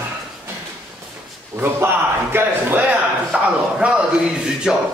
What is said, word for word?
我说爸，你干什么呀？这大早上就一直叫。